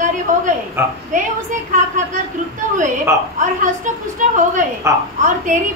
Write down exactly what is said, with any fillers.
हो गए। वे उसे खा खाकर तृप्त हुए और हष्ट पुष्ट हो गए और तेरी